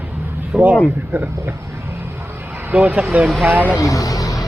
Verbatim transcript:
ต้มโดนชักเดินช้าแล้วอิ่ม